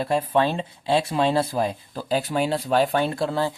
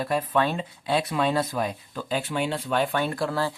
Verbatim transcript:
रखा है find x minus Y, तो x माइनस वाई फाइंड करना है।